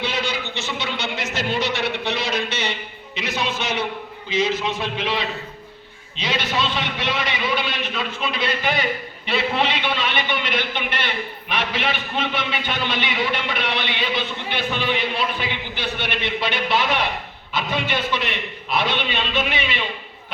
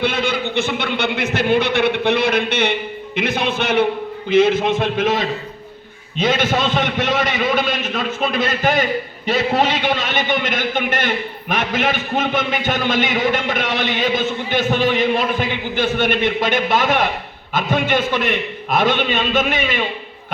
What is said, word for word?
పిల్లవాడికి కుటుంబం పంపిస్తే మూడో తరగతి పిల్లవాడు అంటే ఎన్ని సంవత్సరాలు? ఏడు సంవత్సరాలు పిల్లవాడు. ఏడు సంవత్సరాలు పిల్లవాడు ఈ రోడ్డు మీద నుంచి నడుచుకుంటూ వెళ్తే ఏ కూలీకో నాలికో మీరు వెళ్తుంటే నా పిల్లాడు స్కూల్ పంపించాను మళ్ళీ రోడ్ వెంబడి రావాలి, ఏ బస్సు గుద్దేస్తుందో ఏ మోటార్ సైకిల్ గుద్దేస్తుందని మీరు పడే బాధ అర్థం చేసుకుని ఆ రోజు మీ అందరినీ మేము